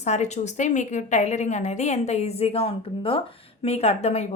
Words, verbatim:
ఒకసారి చూస్తే మీకు టైలరింగ్ అనేది ఎంత ఈజీగా ఉంటుందో మీకు అర్థమైపోతుంది.